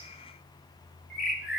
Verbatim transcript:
(no speech)